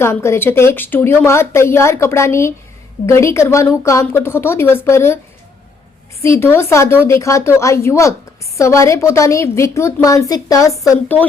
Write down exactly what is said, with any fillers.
કામ કરે છે. તે એક સ્ટુડિયોમાં તૈયાર કપડાની ગડી કરવાનું કામ કરતો હતો. દિવસભર સીધો સાધો દેખાતો આ યુવક સવારે પોતાની વિકૃત માનસિકતા સંતોષ